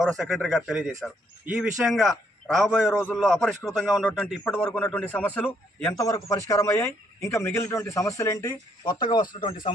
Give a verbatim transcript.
గౌరవ సెక్రటరీ గారు తెలియజేశారు. ఈ విషయంగా రాబోయే రోజుల్లో అపరిష్కృతంగా ఉన్నటువంటి ఇప్పటి వరకు ఉన్నటువంటి సమస్యలు ఎంతవరకు పరిష్కారం అయ్యాయి, ఇంకా మిగిలినటువంటి సమస్యలు ఏంటి, కొత్తగా వస్తున్నటువంటి